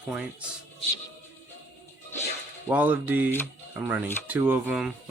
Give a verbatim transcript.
points. Wall of D, I'm running two of them.